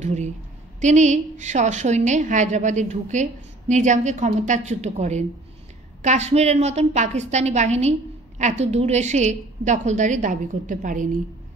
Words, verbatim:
চৌধুরী। তিনি সসৈন্যে হায়দ্রাবাদে ঢুকে নিজামকে ক্ষমতাচ্যুত করেন। কাশ্মীরের মতন পাকিস্তানি বাহিনী এত দূর এসে দখলদারি দাবি করতে পারেনি।